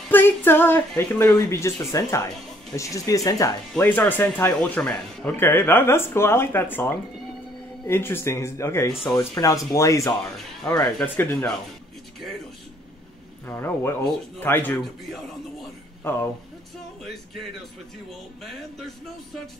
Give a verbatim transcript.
Blazar! They can literally be just a Sentai. They should just be a Sentai. Blazar Sentai Ultraman. Okay, that, that's cool. I like that song. Interesting. Okay, so it's pronounced Blazar. Alright, that's good to know. I don't know. What? Oh, kaiju. Uh oh. It's always Gatos with you, old man. There's no such